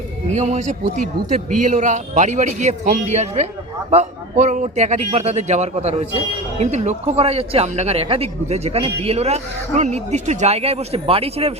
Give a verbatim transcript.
নিয়ম হয়েছে প্রতি বুথে বিএলওরা বাড়ি বাড়ি গিয়ে ফর্ম দিয়ে আসবে বা পরবর্তী একাধিকবার তাদের যাওয়ার কথা রয়েছে। কিন্তু লক্ষ্য করা যাচ্ছে আমডাঙ্গার একাধিক বুথে যেখানে বিএলওরা কোনো নির্দিষ্ট জায়গায় বসে বাড়ি ছেড়ে